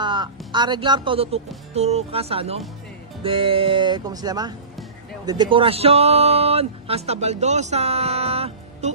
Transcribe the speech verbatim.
a arreglar todo tu, tu casa, ¿no? Sí. De, ¿cómo se llama? De, de decoración, hasta baldosa.